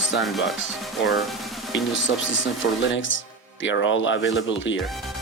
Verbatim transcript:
Sandbox or Windows Subsystem for Linux, they are all available here.